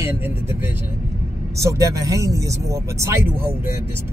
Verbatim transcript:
in the division. So Devin Haney is more of a title holder at this point.